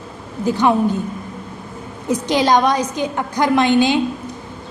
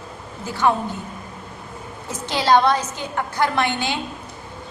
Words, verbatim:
दिखाऊंगी। इसके अलावा इसके अक्षर महीने